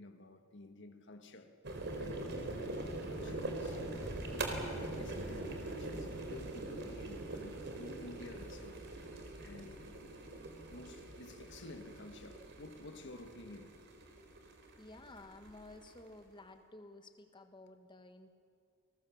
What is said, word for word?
about the Indian culture. So the Indian culture is, is an Indian culture is supposed to be in, in India itself, and most it's excellent the culture. What, what's your opinion? Yeah, I'm also glad to speak about the